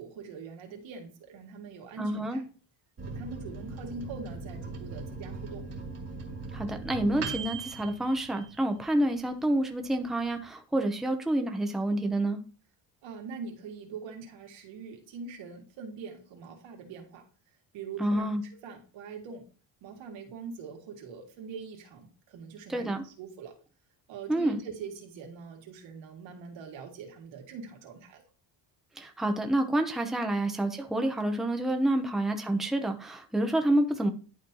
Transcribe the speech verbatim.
或者原来的垫子，让他们有安全感。嗯哼。等他们主动靠近后呢，再逐步的增加互动。好的，那有没有简单自查的方式啊，让我判断一下动物是不是健康呀，或者需要注意哪些小问题的呢？啊，那你可以多观察食欲、精神、粪便和毛发的变化，比如突然不啊，吃饭、不爱动、毛发没光泽或者粪便异常，可能就是哪里不对的，舒服了。呃，注意这嗯，些细节呢，就是能慢慢的了解它们的正常状态了。好的。那观察下来呀，小鸡活力好的时候呢，就会乱跑呀、抢吃的，有的时候它们不怎么